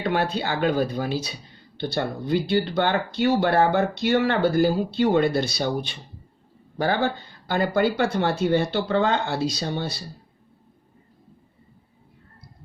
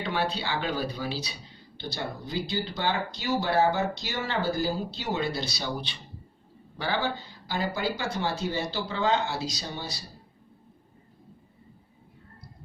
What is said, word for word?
માંથી આગળ વધવાની છે। તો ચાલો વિદ્યુતભાર Q બરાબર Qm ના બદલે હું Q વડે દર્શાવું છું બરાબર અને પરિપથમાંથી વહેતો પ્રવાહ આ દિશામાં છે।